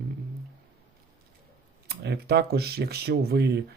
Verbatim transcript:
Також, якщо ви